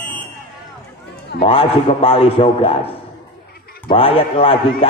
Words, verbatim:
Masih kembali Sogas. Banyak lagi